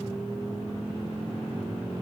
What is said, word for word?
(no speech)